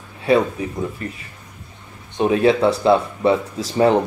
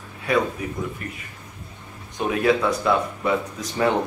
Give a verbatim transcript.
healthy for the fish. So they get that stuff, but the smell of